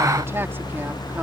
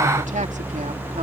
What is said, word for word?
Taxi cab.